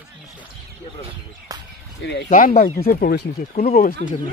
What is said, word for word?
জান ভাই কিসের প্রবেশ নিষেধ? কোনো প্রবেশ নিষেধ নেই।